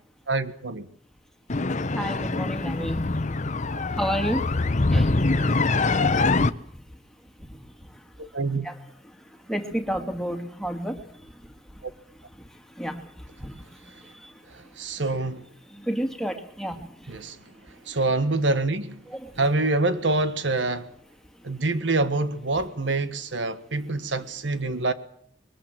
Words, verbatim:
Hi, good morning. Hi, good morning, Naveen. How are you? Thank you. Yeah. Let's we talk about hard work. Yeah. So, Could you start? Yeah. yes. So, Anbudharani, have you ever thought uh, deeply about what makes uh, people succeed in life?